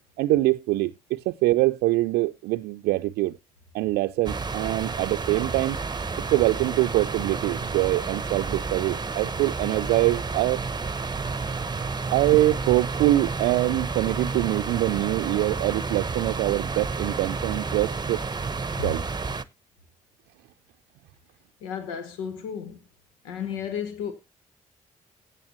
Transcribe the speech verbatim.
and to live fully. It's a farewell filled with gratitude and lessons, and at the same time, it's a welcome to possibilities, joy, and self-discovery. I feel energized. I I hopeful and committed to making the new year a reflection of our best intention, just self. Yeah, that's so true. And here is to